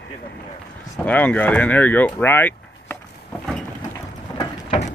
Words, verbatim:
That one got in. There you go. Right.